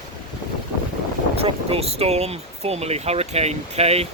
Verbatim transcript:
Tropical storm, formerly Hurricane K,